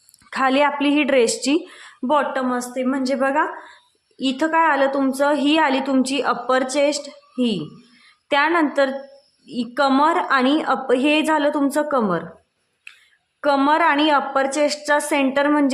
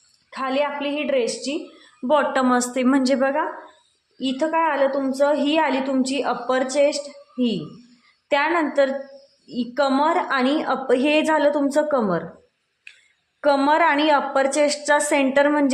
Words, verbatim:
खाली आपली ही ड्रेसची बॉटम असते. म्हणजे बघा इथं काय आलं तुमचं, ही आली तुमची अप्पर चेस्ट, ही त्यानंतर कमर आणि अप हे झालं तुमचं कमर. कमर आणि अप्पर चेस्टचा सेंटर म्हणजे